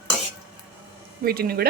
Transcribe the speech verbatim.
వీటిని కూడా